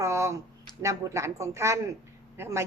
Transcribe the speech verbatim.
ครองนำบุตรหลานของท่านมา